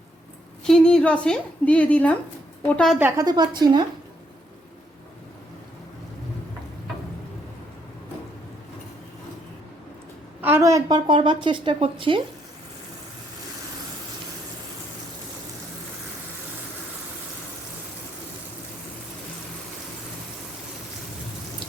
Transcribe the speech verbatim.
চিনির রসে দিয়ে দিলাম, ওটা দেখাতে পাচ্ছি না। আরও একবার করবার চেষ্টা করছি।